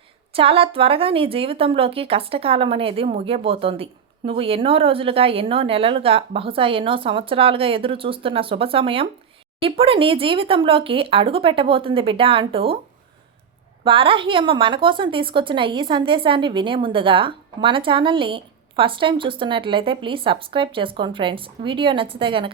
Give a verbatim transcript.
చాలా త్వరగా నీ జీవితంలోకి కష్టకాలం అనేది ముగియబోతోంది. నువ్వు ఎన్నో రోజులుగా, ఎన్నో నెలలుగా, బహుశా ఎన్నో సంవత్సరాలుగా ఎదురు చూస్తున్న శుభ సమయం ఇప్పుడు నీ జీవితంలోకి అడుగు పెట్టబోతుంది బిడ్డ అంటూ వారాహి అమ్మ మన కోసం తీసుకొచ్చిన ఈ సందేశాన్ని వినే ముందుగా మన ఛానల్ని ఫస్ట్ టైం చూస్తున్నట్లయితే ప్లీజ్ సబ్స్క్రైబ్ చేసుకోండి ఫ్రెండ్స్. వీడియో నచ్చితే కనుక